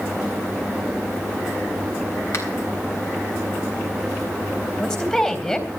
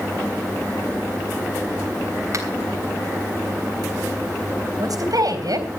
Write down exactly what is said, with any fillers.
What's the pay, Dick?